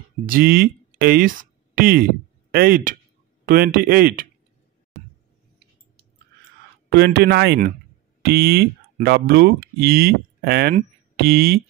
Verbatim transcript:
G H T eight twenty-eight. twenty-nine. T W E N T